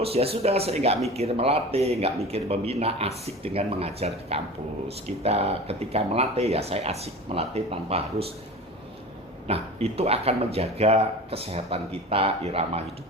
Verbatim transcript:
Terus ya sudah, saya nggak mikir melatih, nggak mikir membina, asik dengan mengajar di kampus. Kita ketika melatih ya saya asik melatih tanpa harus. Nah itu akan menjaga kesehatan kita, irama hidup